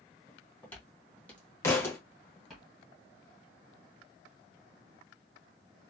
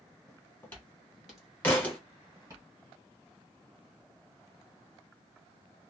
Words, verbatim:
(no speech)